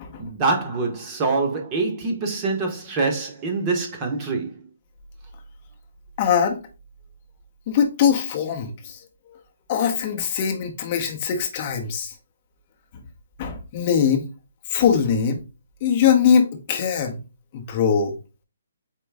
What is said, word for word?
That would solve eighty percent of stress in this country. And with those forms, asking the same information six times, name, full name, your name again, bro.